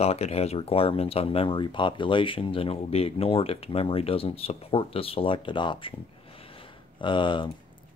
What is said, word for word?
socket has requirements on memory populations, and it will be ignored if the memory doesn't support the selected option. Uh,